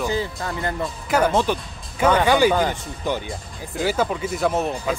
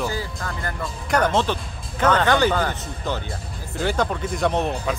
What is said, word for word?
Sí, estaba mirando. Cada moto, cada Harley tiene su historia. Ese. Pero esta, ¿por qué te llamó vos?